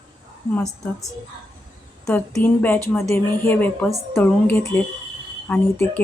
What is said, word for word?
मस्तच. तर तीन बॅचमध्ये मी हे वेफर्स तळून घेतलेत आणि ते